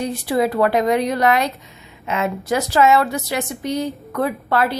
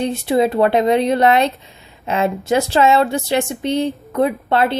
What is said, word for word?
to it whatever you like, and just try out this recipe. Good party